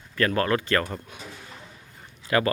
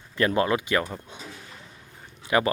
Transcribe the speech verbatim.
เปลี่ยนเบาะรถเกี่ยวครับแล้วเบาะ